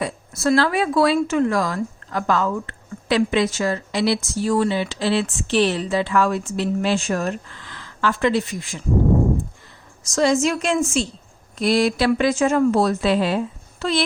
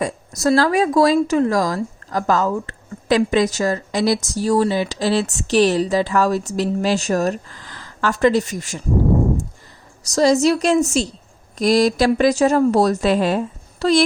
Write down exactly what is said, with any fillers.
Okay, so now we are going to learn about temperature and its unit and its scale, that how it's been measured after diffusion. So as you can see कि temperature हम बोलते हैं तो ये